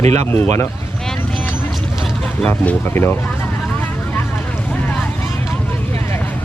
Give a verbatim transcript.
นี่ลาบหมูวะเนาะลาบหมูครับพี่น้อง